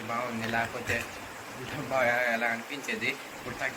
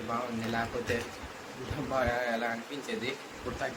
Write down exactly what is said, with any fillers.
బాగుంది, లేకపోతే బాగా ఎలా అనిపించేది. ఇప్పుడు